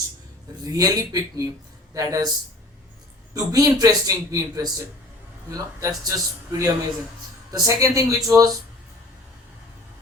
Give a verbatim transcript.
really picked me. That is, to be interesting, be interested. You know, that's just pretty amazing. The second thing, which was